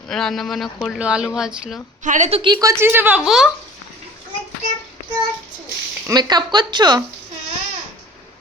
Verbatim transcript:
রান্না বান্না করলো, আলু ভাজলো। আরে তুই কি করছিস রে বাবু? মেকআপ করছো?